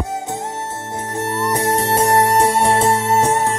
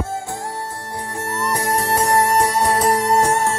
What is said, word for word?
(no speech)